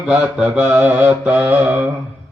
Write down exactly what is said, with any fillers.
gata gata